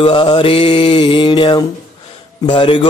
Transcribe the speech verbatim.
वारेण्यं भर्गो